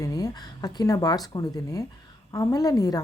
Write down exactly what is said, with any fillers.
ಅಕ್ಕಿನ ಬಾಡಿಸ್ಕೊಂಡಿದ್ದೀನಿ. ಆಮೇಲೆ ನೀರು